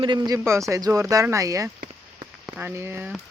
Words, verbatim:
रिमझिम पाऊस आहे, जोरदार नाही आहे. आणि